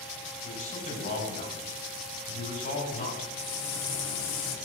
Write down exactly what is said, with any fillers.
There's something wrong with that. You resolve not